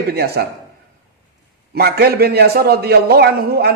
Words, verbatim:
bin Yasar. Maqil bin Yasar radhiyallahu anhu